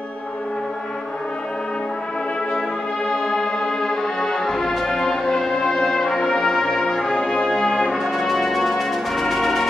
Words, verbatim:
(no speech)